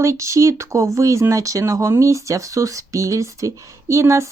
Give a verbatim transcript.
чітко визначеного місця в суспільстві і